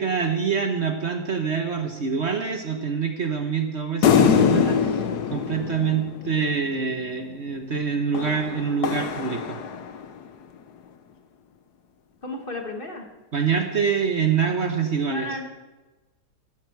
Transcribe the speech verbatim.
cada día en la planta de aguas residuales o tendré que dormir dos veces completamente de, en, lugar, en un lugar público? ¿Cómo fue la primera? Bañarte en aguas residuales. Ah.